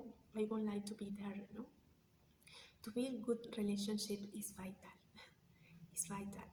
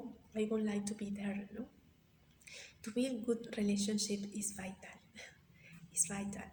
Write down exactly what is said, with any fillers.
I would like to be there, no? To build good relationship is vital. It's vital.